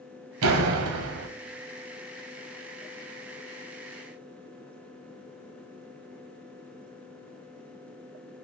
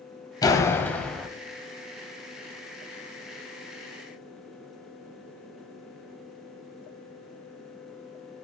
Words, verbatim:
(no speech)